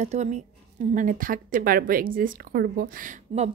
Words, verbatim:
তো আমি মানে থাকতে পারবো, এক্সিস্ট করব বা